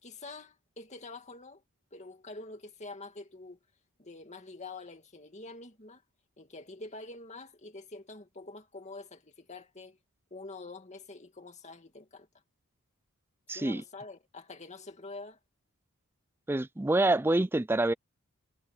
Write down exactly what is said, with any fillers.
Quizás este trabajo no, pero buscar uno que sea más de tu, de más ligado a la ingeniería misma, en que a ti te paguen más y te sientas un poco más cómodo de sacrificarte uno o dos meses y como sabes y te encanta. Si uno no Sí, sabe, hasta que no se prueba, pues voy a, voy a intentar a ver.